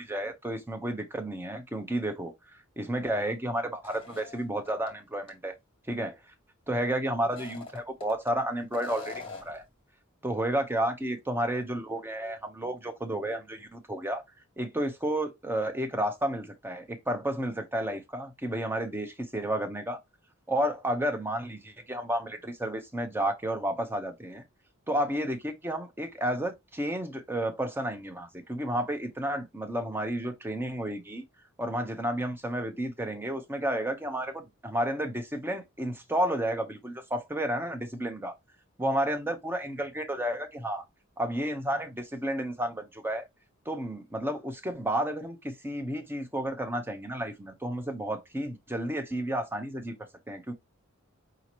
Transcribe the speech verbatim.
जाए तो इसमें कोई दिक्कत नहीं है, क्योंकि देखो इसमें क्या है कि हमारे भारत में वैसे भी बहुत ज्यादा अनएम्प्लॉयमेंट है। ठीक है। तो है क्या कि हमारा जो यूथ है वो बहुत सारा अनएम्प्लॉयड ऑलरेडी घूम रहा है। तो होएगा क्या कि एक तो हमारे जो लोग हैं, हम लोग जो खुद हो गए, हम जो यूथ हो गया, एक तो इसको अ, एक रास्ता मिल सकता है, एक पर्पस मिल सकता है लाइफ का कि भाई हमारे देश की सेवा करने का। और अगर मान लीजिए कि हम वहाँ मिलिट्री सर्विस में जाके और वापस आ जाते हैं, तो आप ये देखिए कि हम एक एज अ चेंज्ड पर्सन आएंगे वहां से, क्योंकि वहां पे इतना मतलब हमारी जो ट्रेनिंग होएगी और वहां जितना भी हम समय व्यतीत करेंगे उसमें क्या होएगा कि हमारे को हमारे अंदर डिसिप्लिन इंस्टॉल हो जाएगा। बिल्कुल जो सॉफ्टवेयर है ना डिसिप्लिन का, वो हमारे अंदर पूरा इनकलकेट हो जाएगा कि हाँ अब ये इंसान एक डिसिप्लिन्ड इंसान बन चुका है। तो मतलब उसके बाद अगर हम किसी भी चीज को अगर करना चाहेंगे ना लाइफ में, तो हम उसे बहुत ही जल्दी अचीव या आसानी से अचीव कर सकते हैं। क्यों